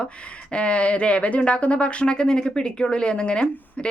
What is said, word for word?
രേവതി ഉണ്ടാക്കുന്ന ഭക്ഷണമൊക്കെ നിനക്ക് പിടിക്കുള്ളൂ എന്നിങ്ങനെ